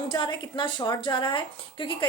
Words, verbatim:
जा रहा है, कितना शॉर्ट जा रहा है, क्योंकि